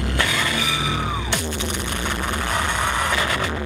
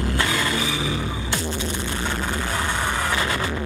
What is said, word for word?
(no speech)